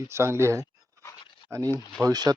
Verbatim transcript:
चांगली आहे आणि भविष्यात